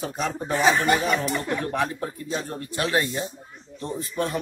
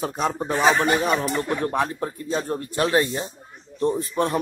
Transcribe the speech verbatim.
सरकार पर दबाव बनेगा और हम लोग को जो बहाली प्रक्रिया जो अभी चल रही है तो इस पर हम